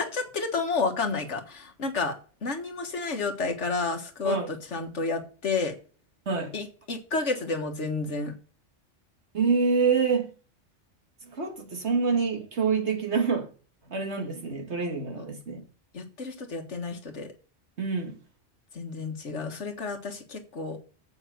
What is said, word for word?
っちゃってるともうわかんないか。なんか何にもしてない状態からスクワッはトちゃんとやって、い。はい。い、いっかげつでも全然。ええスクワットってそんなに驚異的なあれなんですね。トレーニングなんですね。やってる人とやってない人でうん。全然違う。それから私結構